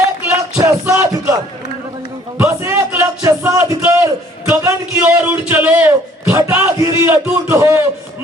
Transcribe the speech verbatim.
एक लक्ष्य साध कर, बस एक लक्ष्य साध कर गगन की ओर उड़ चलो, घटा घिरी अटूट हो।